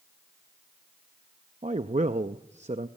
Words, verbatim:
"I will," said I.